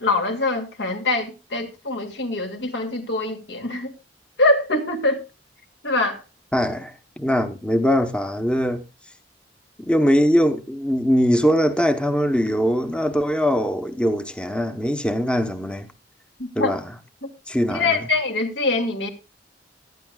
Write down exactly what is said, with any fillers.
老了之后可能带带父母去旅游的地方就多一点，是吧？哎，那没办法，这又没又你你说的带他们旅游，那都要有钱，没钱干什么呢？对吧？去哪现在儿呢？在你的资源里面。